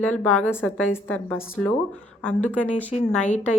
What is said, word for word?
పిల్లలు బాగా సతాయిస్తారు బస్సులో, అందుకనేసి నైట్